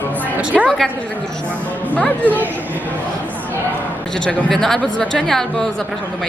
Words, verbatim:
Znaczy nie płakać, tylko się tak wzruszyłam. Bardzo dobrze. Wiecie czego? Mówię, no albo do zobaczenia, albo zapraszam do mojej